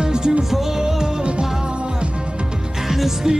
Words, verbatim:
To fall apart, and it's the